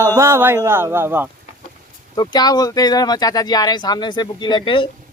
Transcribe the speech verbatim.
वाह भाई वाह वाह वाह। तो क्या बोलते हैं, इधर हमारे चाचा जी आ रहे हैं सामने से बुकी लेके।